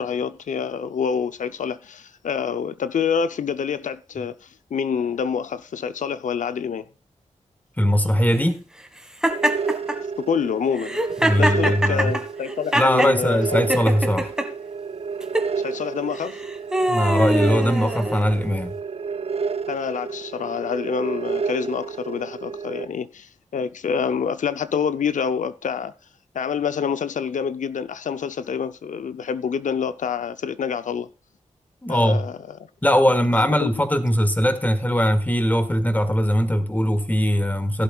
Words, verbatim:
عياط يا هو وسعيد صالح. آه، طب ايه رايك في الجدليه بتاعت آه، مين دمه اخف، سعيد صالح ولا عادل امام؟ في المسرحية دي. في كله عموما. الناس تقول لك ال- آه، سعيد صالح لا، رأي آه، سع- سعيد صالح بصراحة. سعيد صالح دمه اخف. أنا رأيي اللي هو دمه أخف عن عادل إمام. انا العكس الصراحه، عادل امام آه، كاريزما اكتر وبيضحك اكتر يعني ايه. آه، كف- آه، افلام حتى هو كبير او بتاع، يعني عمل مثلا مسلسل جامد جدا، احسن مسلسل تقريبا في- بحبه جدا، اللي هو بتاع فرقه ناجي عطا الله. اه، آه، لا هو لما عمل فترة مسلسلات كانت حلوة، يعني في اللي هو فريد ناجي عطا الله زي ما انت بتقول، وفي مسلسل